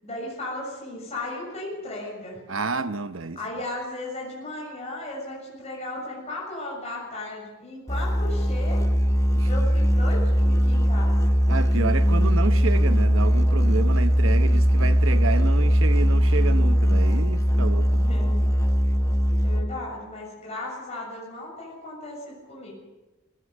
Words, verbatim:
Daí fala assim, saiu da entrega. Ah, não, daí. Aí às vezes é de manhã, eles vão te entregar o trem quatro horas da tarde. E enquanto chega, eu fico doidinho aqui em casa. Ah, pior é quando não chega, né? Dá algum problema na entrega, diz que vai entregar e não chega, e não chega nunca. Daí fica louco. É verdade, mas graças a Deus não tem acontecido comigo.